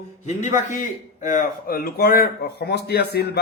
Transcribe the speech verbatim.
হিন্দী ভাষী লোকৰ সমষ্টি আছিল